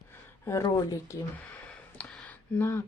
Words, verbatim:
ролики на